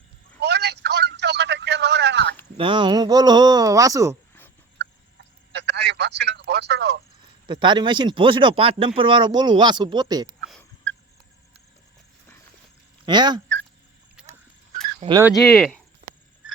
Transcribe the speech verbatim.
હા હું બોલું હો વાસુ. તારી મશીન ભોસડો. તો તારી મશીન ભોસડો પાંચ ડમ્પર વાળો બોલું વાસુ પોતે. હે હેલો જી.